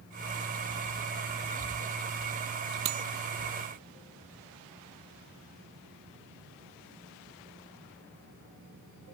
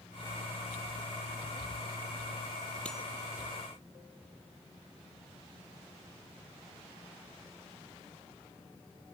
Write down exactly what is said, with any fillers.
(no speech)